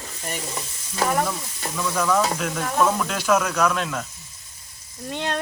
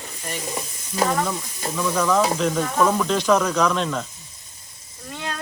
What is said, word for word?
என்ன என்ன மசாலா இந்த இந்த குழம்பு டேஸ்டா இருக்க காரணம் என்ன?